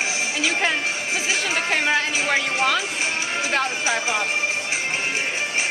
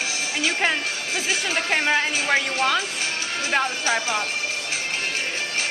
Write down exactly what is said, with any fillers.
and you can position the camera anywhere you want without a tripod.